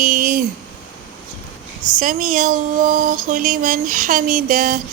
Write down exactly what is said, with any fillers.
سمع الله لمن حمده